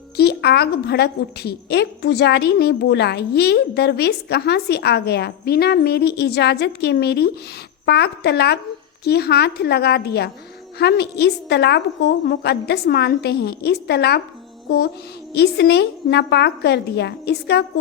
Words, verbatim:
की आग भड़क उठी। एक पुजारी ने बोला, ये दरवेश कहाँ से आ गया? बिना मेरी इजाज़त के मेरी पाक तालाब की हाथ लगा दिया। हम इस तालाब को मुक़द्दस मानते हैं। इस तालाब को इसने नापाक कर दिया। इसका